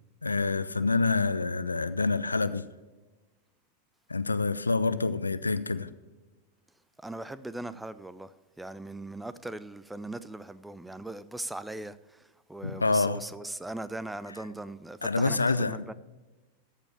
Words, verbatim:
آه، الفنانة دانا الحلبي. انت ضايف لها برضه اغنيتين كده. انا بحب دانا الحلبي والله، يعني من من اكتر الفنانات اللي بحبهم، يعني ب- بص عليا، وبص بص اه بص انا دانا انا دندن انا فتح انا لسه كتاب عايز المكتب.